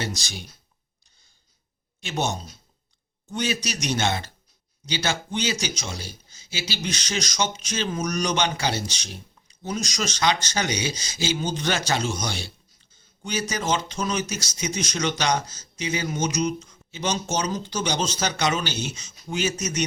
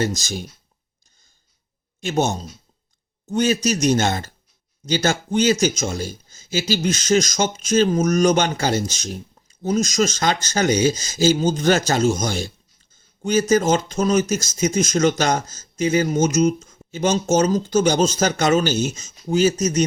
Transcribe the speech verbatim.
Currency এবং Kuwaiti দিনার, যেটা কুয়েতে চলে, এটি বিশ্বের সবচেয়ে মূল্যবান কারেন্সি। উনিশশো ষাট সালে এই মুদ্রা চালু হয়। কুয়েতের অর্থনৈতিক স্থিতিশীলতা, তেলের মজুত এবং করমুক্ত ব্যবস্থার কারণেই কুয়েতি দিনার